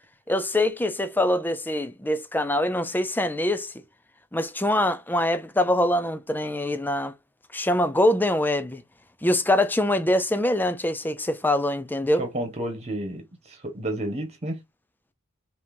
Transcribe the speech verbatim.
Eu sei que você falou desse, desse canal e não sei se é nesse, mas tinha uma, uma época que tava rolando um trem aí na que chama Golden Web. E os caras tinham uma ideia semelhante a isso aí que você falou, Que é o entendeu? controle de, das elites, né?